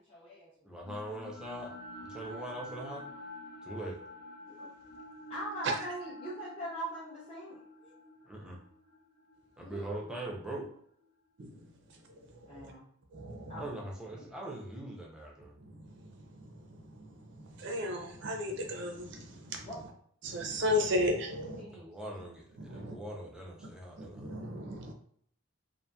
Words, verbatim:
My phone went outside. Turn the light off for the house. Too late. I'm not saying you couldn't cut it off under the sink. Mm-mm. That big whole thing was broke. Damn. I don't know how far it's, I don't even use that bathroom. Damn, I need to go to a sunset. The water don't get, the water, that don't stay hot.